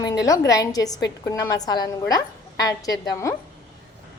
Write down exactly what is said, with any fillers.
ఇందులో గ్రైండ్ చేసి పెట్టుకున్న మసాలాను కూడా యాడ్ చేద్దాము.